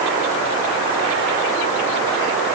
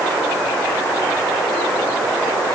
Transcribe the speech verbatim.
(no speech)